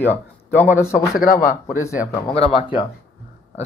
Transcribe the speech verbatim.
Aqui, ó. Então agora é só você gravar, por exemplo, ó. Vamos gravar aqui, ó.